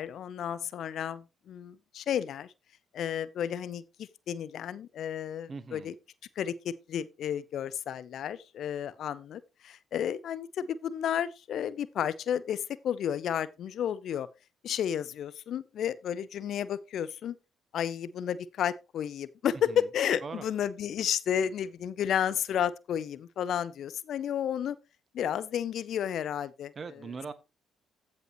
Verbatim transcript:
Ondan sonra, ımm, şeyler, eee, böyle, hani, gif denilen, eee, Hı hı. böyle, küçük hareketli, eee, görseller, eee, anlık. Eee, yani, tabii bunlar, eee, bir parça destek oluyor, yardımcı oluyor. Bir şey yazıyorsun ve, böyle, cümleye bakıyorsun, "Ay, buna bir kalp koyayım, Hı hı. Doğru. buna bir, işte, ne bileyim, gülen surat koyayım." falan diyorsun. Hani, o onu biraz dengeliyor herhâlde, Evet, eee bunları